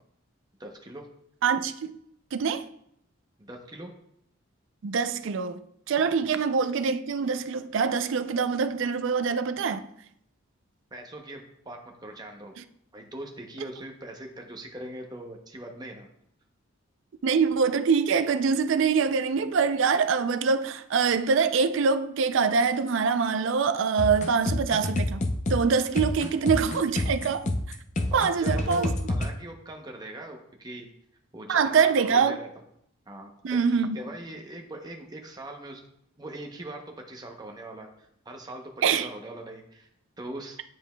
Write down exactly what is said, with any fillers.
दस किलो। पाँच कि- कितने? दस किलो। दस किलो। चलो ठीक है, मैं बोल के देखती हूँ। दस किलो क्या, दस किलो की दाम मतलब कितने रुपए हो जाएगा पता है? पैसों की अब बात मत करो, जान दो। भाई दोस्त देखिए, उसमें भी पैसे की कंजूसी करेंगे तो अच्छी बात नहीं है ना। नहीं वो तो ठीक है, कंजूसी तो नहीं क्या करेंगे, पर यार अ, मतलब अ, पता है एक किलो केक आता है तुम्हारा मान लो पाँच सौ पचास रुपए का। तो दस किलो केक कितने का हो जाएगा? पाँच पाँच हजार हजार वो पाँच हालांकि वो कम कर देगा क्योंकि वो हाँ ज्यादा कर मात्रा में देगा। ले रहा था। हाँ अरे हम्म ठीक है हम्म। भाई, ये एक एक एक साल में उस वो एक ही बार तो पच्चीस साल का होने वाला है। हर साल तो पच्चीस साल होने वाला नहीं। तो उस